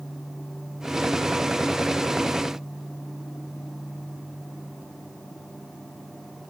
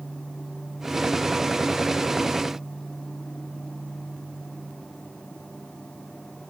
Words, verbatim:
(no speech)